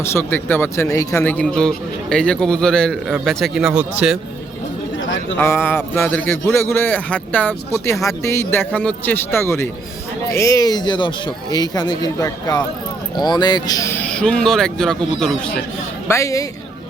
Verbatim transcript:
দর্শক দেখতে পাচ্ছেন এইখানে কিন্তু এই যে কবুতরের বেচা কিনা হচ্ছে, আপনাদেরকে ঘুরে ঘুরে হাটটা প্রতি হাটেই দেখানোর চেষ্টা করি। এই যে দর্শক এইখানে কিন্তু একটা অনেক সুন্দর এক জোড়া কবুতর উঠছে। ভাই এই